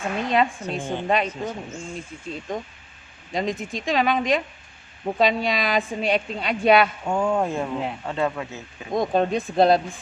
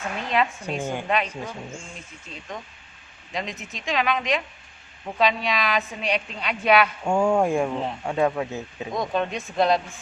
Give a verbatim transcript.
seni ya, seni, seni Sunda itu Mimi Cici itu. Dan di Cici itu memang dia bukannya seni acting aja. Oh iya Bu, ya. Ada apa aja kira-kira? Oh kalau dia segala bisa.